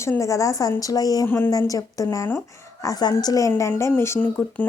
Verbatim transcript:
ఉంది కదా, సంచిలో ఏముందని చెప్తున్నాను. ఆ సంచిలో ఏంటంటే మిషన్ కుట్టిన